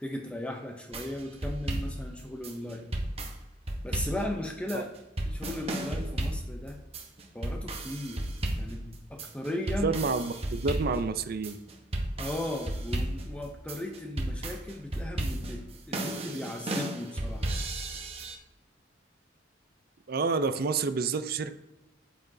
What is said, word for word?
تيجي تريح لك شويه وتكمل مثلا شغل اونلاين. بس بقى المشكله شغل الاونلاين في مصر ده حواراته كتير يعني اكتريه بالذات مع بالذات مع المصريين. اه واكتريه المشاكل بتلاقيها من البيت، البيت بيعذبني بصراحه. اه ده في مصر بالذات في شركه